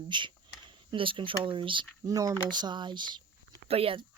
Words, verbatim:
This controller is normal size. But yeah,